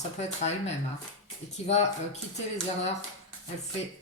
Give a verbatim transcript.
Ça peut être à elle-même, hein, et qui va euh, quitter les erreurs. Elle fait